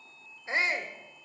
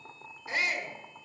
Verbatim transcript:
Hey